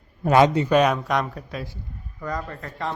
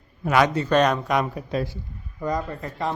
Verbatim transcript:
હાર્દિકભાઈ આમ કામ કરતા હશે. હવે આપણે કંઈક કામ